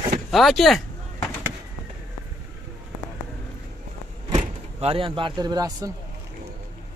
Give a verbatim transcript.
aka. Variant barter berasizmi?